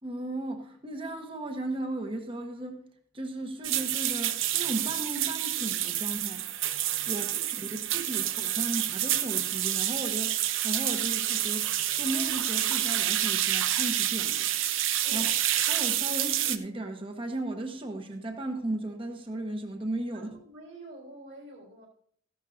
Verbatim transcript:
哦，你这样说，我想起来，我有些时候就是就是睡着睡着那种半梦半醒的状态，我我就自己手上拿着手机，然后我就然后我就就做梦的时候自己在玩手机啊，看几点，然后当我稍微醒了一点的时候，发现我的手悬在半空中，但是手里面什么都没有。我也有过，我也有过。